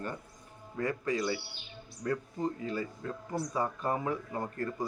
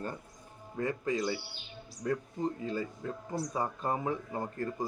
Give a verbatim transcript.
வேப்ப இலை, வெப்பு இலை வெப்பம் தாக்காமல் நமக்கு இருப்பது